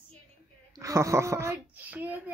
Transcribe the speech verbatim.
Oh,